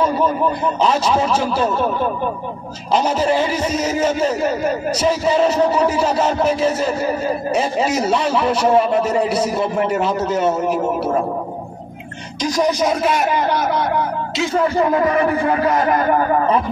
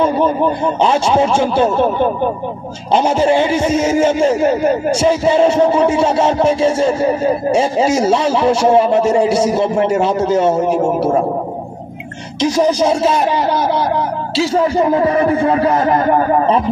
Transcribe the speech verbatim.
আজ পর্যন্ত আমাদের এডিসি এরিয়াতে সেই তেরোশো কোটি টাকার প্যাকেজে একটি লাল পয়সাও আমাদের এডিসি গভর্নমেন্টের হাতে দেওয়া হয়নি বন্ধুরা। কিসের সরকার, কিসের জনপরোধী সরকার?